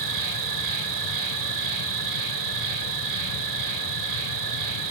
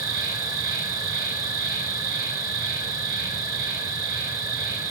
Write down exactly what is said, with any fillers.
(no speech)